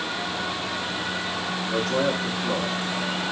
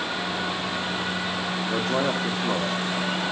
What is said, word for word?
We're going up the slope.